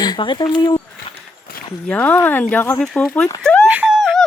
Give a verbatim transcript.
Pakita mo yung... Yan, diyan kami pupunta.